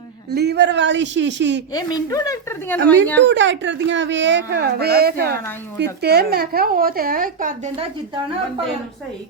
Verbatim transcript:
liver ਵਾਲੀ ਸ਼ੀਸ਼ੀ ਇਹ ਮਿੰਟੂ ਡਾਕਟਰ ਦੀਆਂ ਦਵਾਈਆਂ ਮਿੰਟੂ ਡਾਕਟਰ ਦੀਆਂ ਵੇਖ ਵੇਖ ਕਿਤੇ ਮੈਂ ਕਿਹਾ ਉਹ ਤੇ ਕਰ ਦਿੰਦਾ ਜਿੱਦਾਂ ਨਾ ਬੰਦੇ ਨੂੰ ਸਹੀ